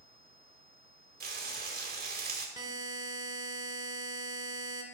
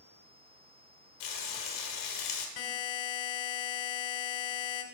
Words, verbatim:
(no speech)